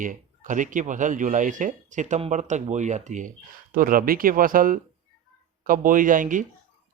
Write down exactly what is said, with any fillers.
है। खरीफ की फसल जुलाई से सितंबर तक बोई जाती है। तो रबी की फसल कब बोई जाएंगी?